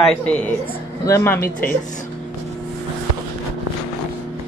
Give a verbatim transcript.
Five eggs. Let mommy taste.